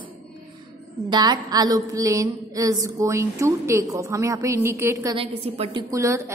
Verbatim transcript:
that aeroplane is going to take off. हम यहाँ पे इंडिकेट कर रहे हैं किसी पर्टिकुलर